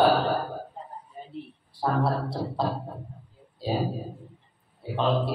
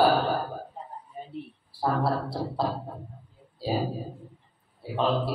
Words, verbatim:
jadi sangat cepat ya. Jadi kalau